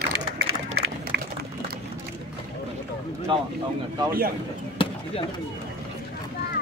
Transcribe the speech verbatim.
高அவங்க கவலை